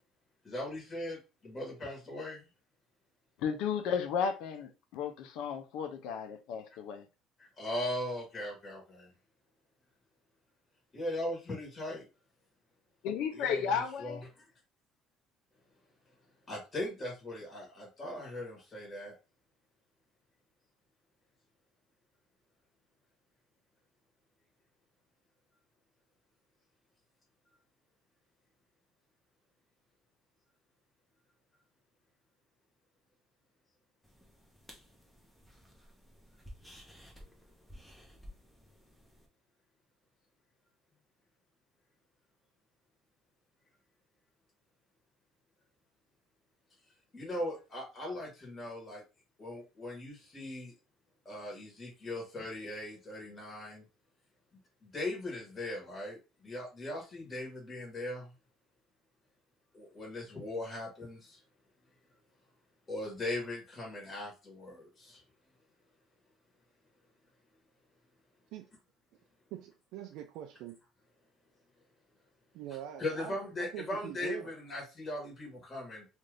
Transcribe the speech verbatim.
Is that what he said? The brother passed away? The dude that's rapping wrote the song for the guy that passed away. Oh, okay, okay, okay. Yeah, that was pretty tight. Did he say Yahweh? I think that's what he, I, I thought I heard him say that. You know, I, I like to know, like, when when you see uh, Ezekiel thirty-eight, thirty-nine, David is there, right? Do y'all, do y'all see David being there when this war happens? Or is David coming afterwards? That's a good question. You know, because if I'm da- if I'm David and I see all these people coming,